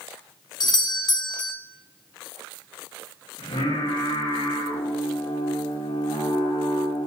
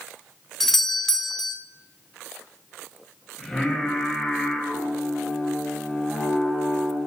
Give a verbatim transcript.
(no speech)